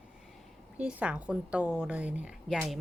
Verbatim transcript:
พี่สาวคนโตเลยเนี่ยใหญ่